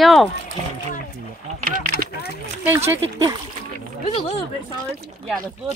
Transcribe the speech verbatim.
Yo. Can you shake it? There's a little bit solid. Yeah, that's a little.